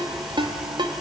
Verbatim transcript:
(no speech)